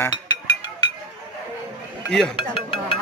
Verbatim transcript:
Iya.